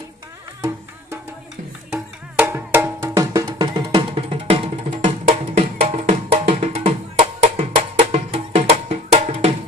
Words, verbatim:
(no speech)